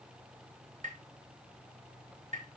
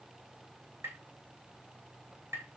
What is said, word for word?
(no speech)